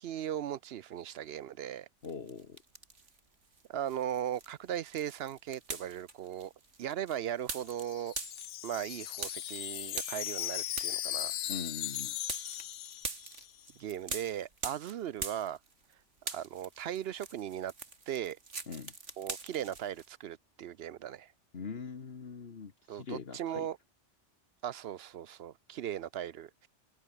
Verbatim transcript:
式をモチーフにしたゲームで、おうあのー、拡大生産系って呼ばれる、こう、やればやるほど、まあ、いい宝石が買えるようになるっていうのかな。うん、ゲームで、アズールは、あの、タイル職人になって、うん、こう、綺麗なタイル作るっていうゲームだね。うーん。どっちも、あ、そうそうそう、綺麗なタイル。